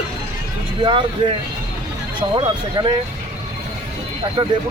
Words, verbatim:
কুচবিহার যে শহর, আর সেখানে একটা